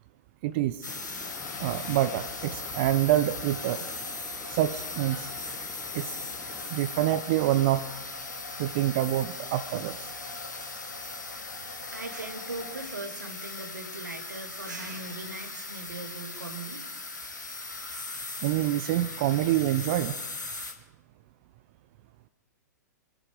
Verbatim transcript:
It is, uh, but uh, it's handled with uh, such means. It's definitely one of to think about afterwards. I tend to prefer something a bit lighter for my movie nights, maybe a good comedy. Any recent comedy you enjoyed?